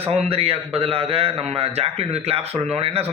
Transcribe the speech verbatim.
சௌந்தர்யாவுக்கு பதிலாக நம்ம ஜாக்லினுக்கு கிளாப் சொல்லணும். என்ன